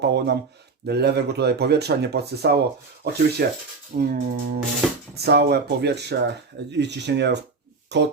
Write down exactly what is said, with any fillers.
łapało nam lewego tutaj powietrza, nie podsysało. Oczywiście mm, całe powietrze i ciśnienie w